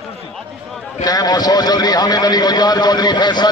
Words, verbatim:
cam और सौ चौधरी हामिद अली गुजार चौधरी फैसल